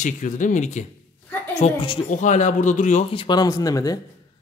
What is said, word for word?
çekiyordu değil mi Melike? Evet. Çok güçlü. O hala burada duruyor. Hiç bana mısın demedi.